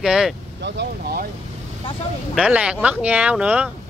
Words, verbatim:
kìa. Cho số điện thoại. Để lạc mất nhau nữa.